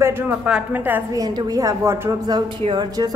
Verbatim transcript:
Bedroom apartment. As we enter, we have wardrobes out here. Just